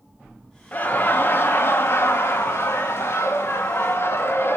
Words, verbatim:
(no speech)